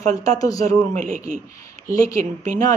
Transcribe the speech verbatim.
सफलता तो ज़रूर मिलेगी, लेकिन बिना